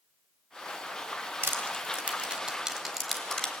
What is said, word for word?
(no speech)